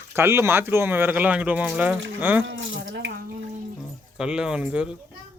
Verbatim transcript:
கல் மாற்றிடுவோமா, வேறு கல்லை வாங்கிடுவோமாம்ல? ஆ கல்லை வந்து